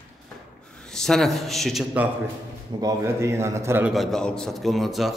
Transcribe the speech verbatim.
Sənəd şirkət daxili müqavilə deyil, yəni notarial qaydada alqı-satqı olunacaq.